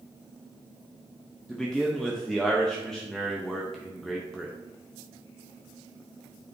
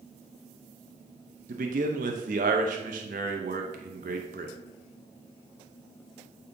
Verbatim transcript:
To begin with the Irish missionary work in Great Britain.